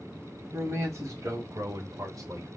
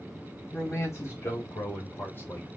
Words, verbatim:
Romances don't grow in parts like